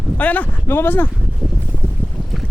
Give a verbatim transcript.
Ayan na, lumabas na.